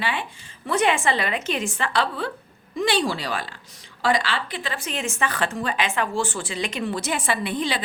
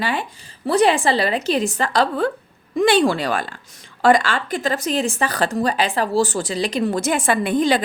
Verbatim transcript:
है, मुझे ऐसा लग रहा है कि ये रिश्ता अब नहीं होने वाला और आपकी तरफ से ये रिश्ता ख़त्म हुआ ऐसा वो सोच रहे, लेकिन मुझे ऐसा नहीं लग